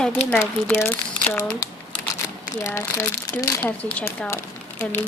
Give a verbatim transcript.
edit my videos, so yeah, so do have to check out. I mean